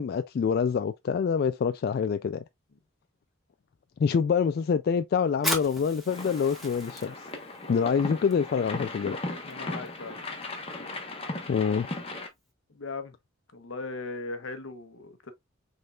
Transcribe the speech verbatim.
قتل ورزع وبتاع، ده ما يتفرجش على حاجه زي كده يعني. يشوف بقى المسلسل التاني بتاعه اللي عامله رمضان اللي فات ده اللي هو اسمه ولاد الشمس، ده لو عايز يشوف كده يتفرج على المسلسل ده. معاك فعلا. مم. يا عم والله حلو.